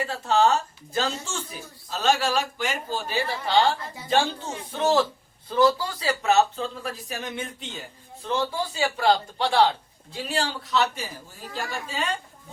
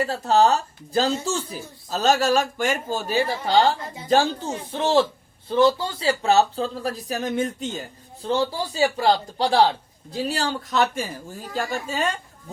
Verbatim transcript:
तथा जंतु से, अलग अलग पेड़ पौधे तथा जंतु स्रोत, स्रोतों से प्राप्त, स्रोत मतलब जिससे हमें मिलती है, स्रोतों से प्राप्त पदार्थ जिन्हें हम खाते हैं उन्हें क्या कहते हैं?